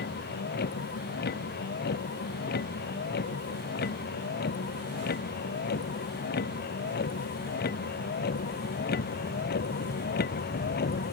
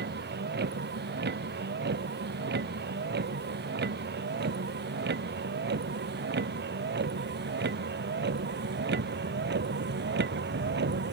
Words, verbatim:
(no speech)